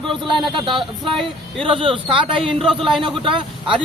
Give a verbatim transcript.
రోజులైనాక దసరా ఈ రోజు స్టార్ట్ అయ్యి ఇన్ని రోజులు అయినా కూడా అది